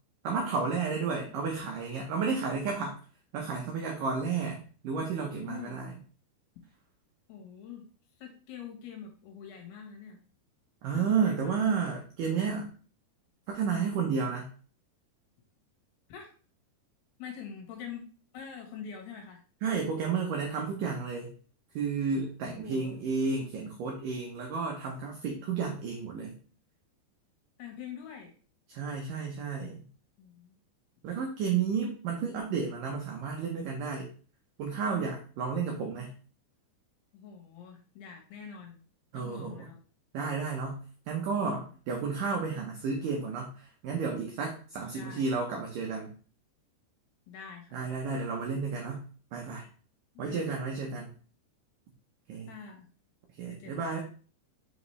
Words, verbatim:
สามารถเผาแร่ได้ด้วยเอาไปขายอย่างเงี้ยเราไม่ได้ขายได้แค่ผักเราขายทรัพยากรแร่หรือว่าที่เราเก็บมาก็ได้โอ้สเกลเกมแบบโอ้โหใหญ่มากนะเนี่ยอ่าแต่ว่าเกมเนี้ยพัฒนาให้คนเดียวนะฮะหมายถึงโปรแกรมเมอร์คนเดียวใช่ไหมคะใช่โปรแกรมเมอร์คนนี้ทำทุกอย่างเลยคือแต่งโอ้โหเพลงเองเขียนโค้ดเองแล้วก็ทำกราฟิกทุกอย่างเองหมดเลยแต่งเพลงด้วยใช่ใช่ใช่อืมแล้วก็เกมนี้มันเพิ่งอัปเดตมานะมันสามารถเล่นด้วยกันได้คุณข้าวอยากลองเล่นกับผมไหมโอ้โหอยากแน่นอนโอ้ต้องลองแล้วได้ได้เนาะงั้นก็เดี๋ยวคุณข้าวไปหาซื้อเกมก่อนเนาะงั้นเดี๋ยวอีกสักสามสิบได้นาทีเรากลับมาเจอกันได้ได้ค่ะได้ได้เดี๋ยวเรามาเล่นด้วยกันเนาะไปไปไว้เจอกันไว้เจอกันโอเคค่ะโอเคเจอบ๊ายบายกัน